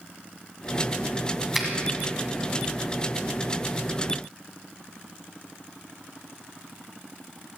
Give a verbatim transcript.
(no speech)